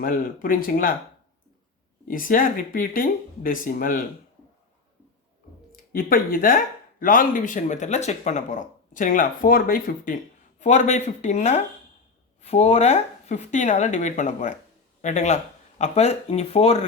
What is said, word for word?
புரிஞ்சுங்களா? Is a repeating decimal. இப்போ இதை லாங் டிவிஷன் மெத்தடில் செக் பண்ண போகிறோம். சரிங்களா? Four by fifteen four by ஃபிஃப்டீன்னா ஃபோரை ஃபிஃப்டீனால் டிவைட் பண்ண போகிறேன். ரைட்டுங்களா? அப்போ இங்கே ஃபோர்